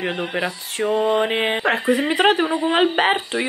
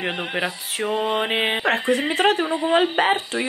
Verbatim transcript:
L'operazione. Però ecco, se mi trovate uno come Alberto io